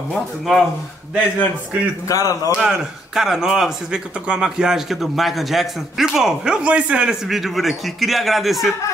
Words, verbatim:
Moto nova, dez mil inscritos. Cara nova. Mano, cara nova. Vocês veem que eu tô com uma maquiagem aqui do Michael Jackson. E bom, eu vou encerrando esse vídeo por aqui. Queria agradecer